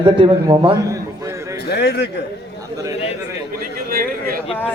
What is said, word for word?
இந்த டீமுக்கு மாமா